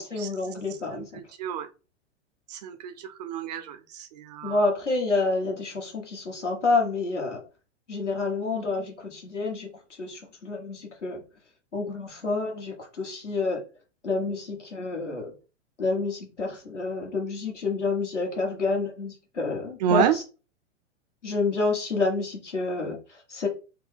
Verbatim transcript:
C'est une langue par c'est un peu exemple. dur, ouais. C'est un peu dur comme langage, ouais. C'est, Bon heu après il y a il y a des chansons qui sont sympas, mais heu, généralement dans la vie quotidienne, j'écoute, heu, surtout de la musique, heu, anglophone. J'écoute aussi, heu, de la musique, heu, de la musique perse, heu, de la musique j'aime bien la musique afghane, la musique, heu, Ouais. perse. J'aime bien aussi la musique, heu, cette